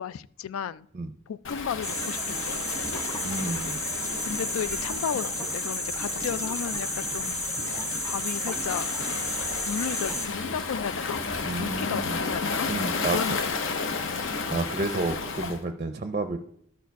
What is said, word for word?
싶지만 음. 볶음밥이 먹고 싶겠어요. 음. 근데 또 이제 찬밥을 먹을 때 저는 이제 갓 지어서 하면 약간 좀 밥이 살짝 물르죠. 물다고 해야 되나? 물기가 없어야 되나? 아, 아 그래서 볶음밥 할 때는 찬밥을